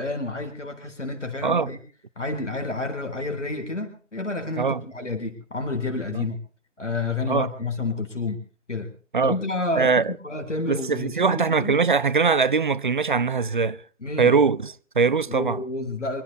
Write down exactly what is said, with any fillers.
روقان وعيل كده بقى تحس ان انت فاهم اه ايه، عيل عيل عيل عيل رايق كده. هي بقى الاغاني اللي انت اه بتقول عليها دي، عمرو دياب اه القديم، آه، اغاني اه برضه مثلا ام كلثوم كده. طب انت اه بقى آه، بتحب بقى تامر بس في في وهشام واحده احنا ما وكده؟ اتكلمناش، احنا اتكلمنا عن القديم وما اتكلمناش عنها ازاي. مين؟ فيروز، فيروز طبعا. فيروز؟ لا